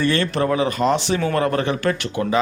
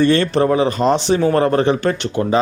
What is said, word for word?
பிரபலர் Hashim Umar அவர்கள் பெற்றுக்கொண்டார்.